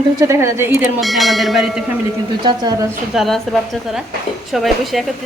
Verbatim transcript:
হচ্ছে দেখা যায় যে ঈদের মধ্যে আমাদের বাড়িতে ফ্যামিলি কিন্তু চাচারা যারা আছে বাচ্চা চারা সবাই বসে একত্রিত